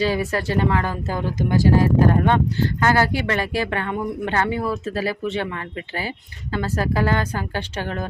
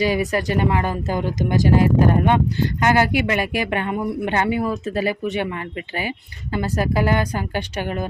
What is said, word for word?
ವಿಸರ್ಜನೆ ಮಾಡೋವಂಥವ್ರು ತುಂಬ ಜನ ಇರ್ತಾರಲ್ವ. ಹಾಗಾಗಿ ಬೆಳಗ್ಗೆ ಬ್ರಾಹ್ಮ ಬ್ರಾಹ್ಮಿ ಮುಹೂರ್ತದಲ್ಲೇ ಪೂಜೆ ಮಾಡಿಬಿಟ್ರೆ ನಮ್ಮ ಸಕಲ ಸಂಕಷ್ಟಗಳು